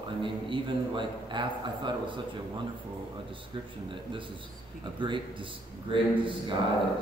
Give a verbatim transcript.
I mean, even like, af I thought it was such a wonderful uh, description that this is a great, dis great disguise